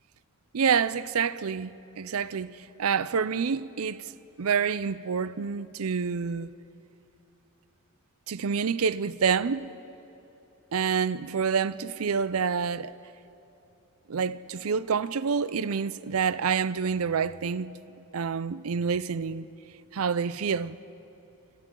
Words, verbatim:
Yes, exactly, exactly. Uh, for me, it's very important to to communicate with them and for them to feel that, like, to feel comfortable. It means that I am doing the right thing, um, in listening how they feel.